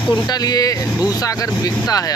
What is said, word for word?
quintal ये भूसा अगर बिकता है